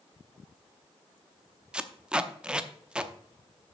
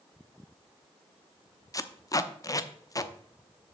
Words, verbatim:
(no speech)